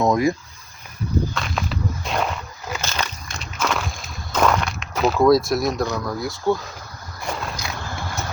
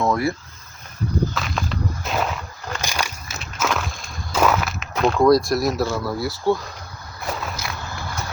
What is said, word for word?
нові. Боковий циліндр на навіску.